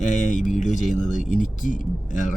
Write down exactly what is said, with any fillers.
ഈ വീഡിയോ ചെയ്യുന്നത് എനിക്ക്